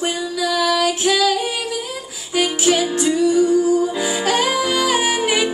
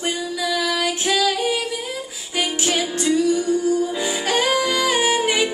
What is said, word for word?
When I came in and can't do